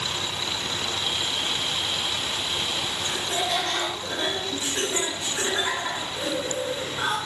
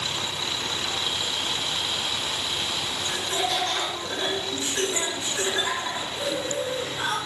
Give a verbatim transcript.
(no speech)